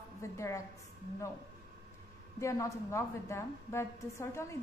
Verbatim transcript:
with their ex. No, they are not in love with them, but certainly